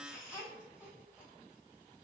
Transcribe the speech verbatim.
(no speech)